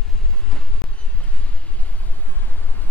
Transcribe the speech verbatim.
(no speech)